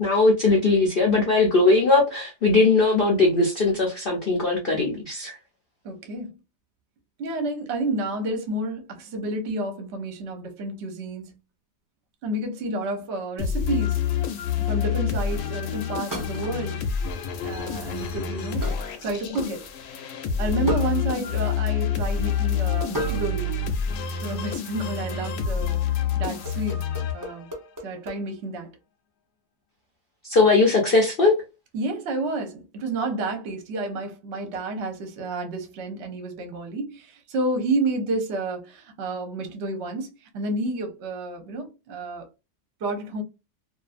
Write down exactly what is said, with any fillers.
Now it's a little easier, but while growing up, we didn't know about the existence of something called curry leaves. Okay. Yeah, and I, I think now there's more accessibility of information of different cuisines, and we could see a lot of uh, recipes from different sides, uh, different parts of the world, uh, and we could, you know, try to cook it. I remember once I uh, I tried making uh, misti doi from West Bengal. I loved uh, that sweet, um, so I tried making that. So were you successful? Yes, I was. It was not that tasty. I my my dad has this uh, had this friend, and he was Bengali, so he made this uh, uh, mishti doi once, and then he uh, you know uh, brought it home